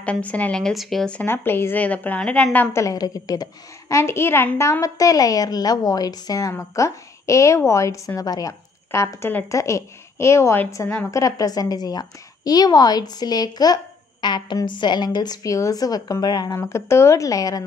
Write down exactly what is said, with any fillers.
ആറ്റംസിനെ അല്ലെങ്കിൽ സ്ഫിയേഴ്സിനെ പ്ലേസ് ചെയ്തപ്പോഴാണ് രണ്ടാമത്തെ ലെയർ കിട്ടിയത്. ആൻഡ് ഈ രണ്ടാമത്തെ ലെയറിലെ വോയിഡ്സിനെ നമുക്ക് എ വോയിഡ്സ് എന്ന് പറയാം. Capital letter A A voids എന്ന് നമുക്ക് റെപ്രസെൻറ്റ് ചെയ്യാം. ഈ വോയിഡ്സിലേക്ക് ആറ്റംസ് അല്ലെങ്കിൽ സ്ഫിയേഴ്സ് വെക്കുമ്പോഴാണ് നമുക്ക് തേർഡ് ലെയർ എന്ന്